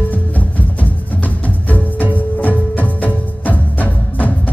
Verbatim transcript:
(no speech)